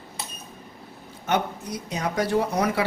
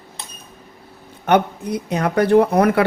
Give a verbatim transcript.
अब यहाँ पे जो ऑन कर